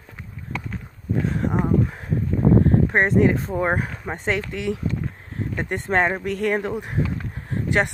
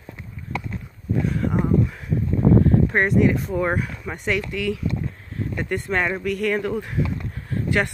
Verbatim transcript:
Um, prayers needed for my safety, that this matter be handled